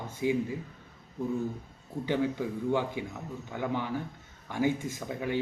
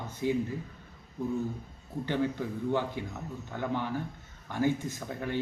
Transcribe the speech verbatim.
சேர்ந்து ஒரு கூட்டமைப்பை உருவாக்கினால் ஒரு பலமான அனைத்து சபைகளையும்